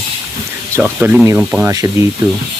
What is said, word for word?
So actually meron pa nga siya dito.